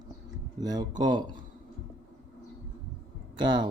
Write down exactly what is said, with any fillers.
แล้วก็เก้า